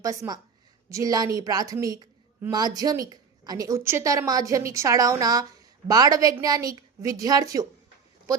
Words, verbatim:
કેમ્પસમાં જિલ્લાની પ્રાથમિક, માધ્યમિક અને ઉચ્ચતર માધ્યમિક શાળાઓના બાળ વૈજ્ઞાનિક વિદ્યાર્થીઓ